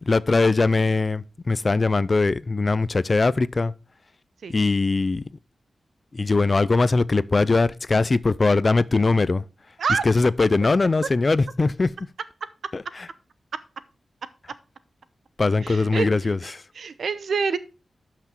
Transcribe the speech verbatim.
La otra vez ya me, me estaban llamando de una muchacha de África Sí. y, y yo, bueno, algo más en lo que le pueda ayudar. Es que así, por favor, dame tu número. Y es que eso se puede. Yo, no, no, no, señor. Pasan cosas muy graciosas. En serio.